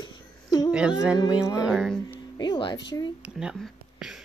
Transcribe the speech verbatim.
And then we learn. Are you live streaming? No.